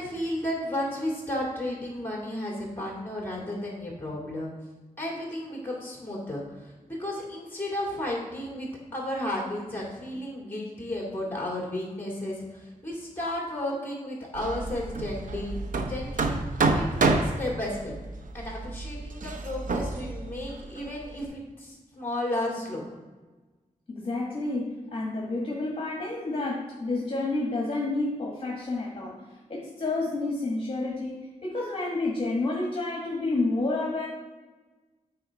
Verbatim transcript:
I feel that once we start treating money as a partner rather than a problem, everything becomes smoother. Because instead of fighting with our habits or feeling guilty about our weaknesses, we start working with ourselves gently, gently, step by step, and appreciating the progress we make even if it's small or slow. Exactly. And the beautiful part is that this journey doesn't need perfection at all. It just needs sincerity because when we genuinely try to be more aware